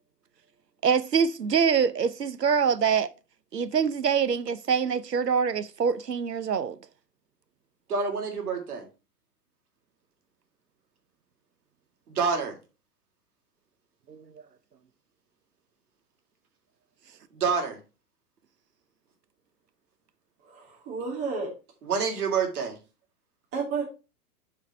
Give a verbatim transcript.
It's this dude, it's this girl that Ethan's dating is saying that your daughter is fourteen years old. Daughter, when is your birthday? Daughter. Daughter. What? When is your birthday? April